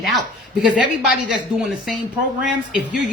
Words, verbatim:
out, because everybody that's doing the same programs, if you're